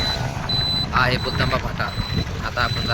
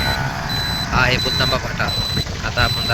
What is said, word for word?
आहे बुद्धांबा फाटा. आता आपण